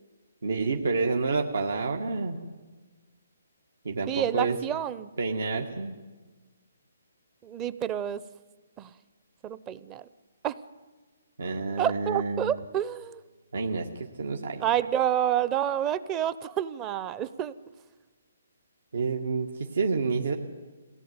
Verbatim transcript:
Sí, pero esa no es la palabra. Y Sí, es tampoco la es acción. peinarse. Sí, pero es ay, solo peinar. Ah, ay, no, es que usted no sabe. Ay, no, no, me quedó tan mal. Eh, ¿Qué es eso, Nisa?